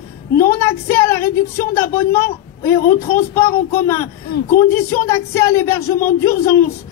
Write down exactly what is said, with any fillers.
Non-accès à la réduction d'abonnement et au transport en commun, conditions d'accès à l'hébergement d'urgence,